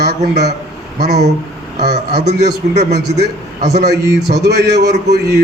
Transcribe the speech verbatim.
కాకుండా మనం అర్థం చేసుకుంటే మంచిది. అసలు ఈ చదువు అయ్యే వరకు ఈ